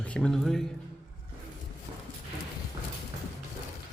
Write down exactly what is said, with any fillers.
Хемінгуей.